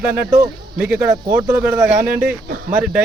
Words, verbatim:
అన్నట్టు మీకు ఇక్కడ కోర్టులో పెడదా కానివ్వండి మరి